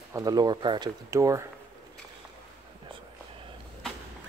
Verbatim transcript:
on the lower part of the door.